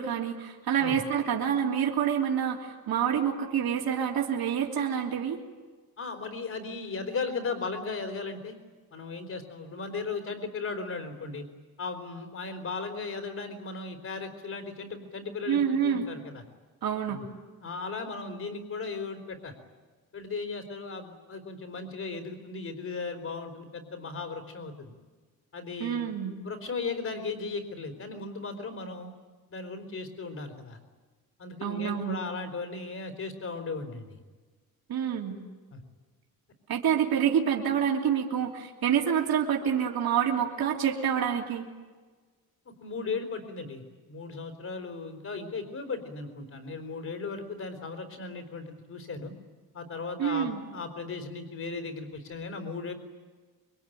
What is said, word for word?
కానీ అలా వేస్తారు కదా! అలా మీరు కూడా ఏమన్నా మామిడి మొక్కకి వేసారా? అంటే అసలు వేయొచ్చా అలాంటివి? ఆ! మరి అది ఎదగాలి కదా! బలంగా ఎదగాలంటే. మనం ఏం చేస్తాం? ఇప్పుడు మన దగ్గర ఒక చంటి పిల్లాడు ఉన్నాడనుకోండి. ఆహ్, హ్మ్, ఆయన బలంగా ఎదగడానికి మనం ఈ ఫారెక్స్ ఇలాంటి చంటి చంటి పిల్లలకి హ్మ్. పెడుతూ హ్మ్. ఉంటారు కదా! అవును. ఆ! అలా మనం దీనికి కూడా ఏదో ఒకటి పెట్టాలి. పెడితే ఏం చేస్తారు? ఆహ్, అది కొంచెం మంచిగా ఎదుగుతుంది. ఎదుగుదల బావుంటుంది. పెద్ద మహావృక్షం అవుతుంది. అది హ్మ్. వృక్షం అయ్యాక దానికి ఏం చెయ్యక్కర్లేదు. కానీ ముందు మాత్రం మనం దాని గురించి చేస్తూ ఉండాలి కదా! అందుకని నేను అవునవును. కూడా అలాంటివన్నీ చేస్తా ఉండేవాడినండి. హ్మ్. ఆ! అయితే అది పెరిగి పెద్దవ్వడానికి మీకు ఎన్ని సంవత్సరాలు పట్టింది? ఒక మామిడి మొక్క చెట్టవ్వడానికి? ఒక మూడు ఏళ్ళు పట్టిందండి. మూడు సంవత్సరాలు ఇంకా, ఇంకా ఎక్కువే పట్టిందనుకుంటాను. నేను మూడు ఏళ్ల వరకు దాని సంరక్షణ అనేటువంటిది చూసాను. ఆ తర్వాత హ్మ్. ఆహ్, ఆ ప్రదేశం నుంచి వేరే దగ్గరికొచ్చాను గానీ, ఆ మూడే